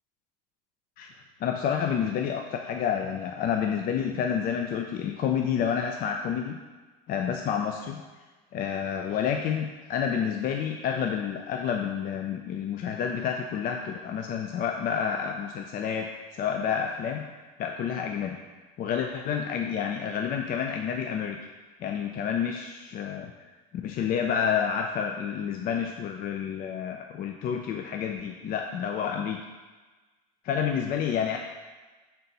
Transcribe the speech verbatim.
انا بصراحه بالنسبه لي اكتر حاجه، يعني انا بالنسبه لي فعلا زي ما انت قلتي الكوميدي، لو انا هسمع كوميدي آه، بسمع مصري. آه، ولكن انا بالنسبه لي اغلب ال اغلب ال- المشاهدات بتاعتي كلها بتبقى مثلا سواء بقى مسلسلات سواء بقى افلام، لا كلها اجنبي. وغالبا أج- يعني غالبا كمان اجنبي امريكي، يعني كمان مش آه، مش اللي هي بقى عارفه الاسبانيش وال- والتركي والحاجات دي، لا ده هو امريكي. فانا بالنسبه لي يعني